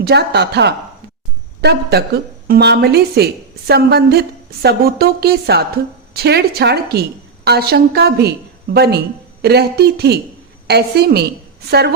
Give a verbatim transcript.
जाता था। तब तक मामले से संबंधित सबूतों के साथ छेड़छाड़ की आशंका भी बनी रहती थी। ऐसे में सर्व